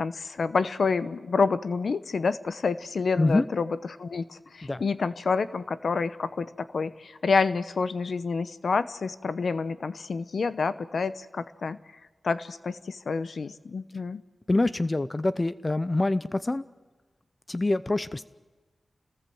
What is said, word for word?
там с большой роботом-убийцей, да, спасать вселенную от Мгм. роботов-убийц, Да. и там человеком, который в какой-то такой реальной сложной жизненной ситуации с проблемами там в семье, да, пытается как-то также спасти свою жизнь. Мгм. Понимаешь, в чём дело? Когда ты, э, маленький пацан, тебе проще прис